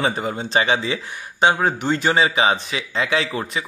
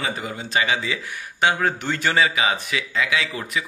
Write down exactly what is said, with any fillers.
বানাতে পারবেন চাকা দিয়ে। তারপরে দুইজনের কাজ সে একাই করছে।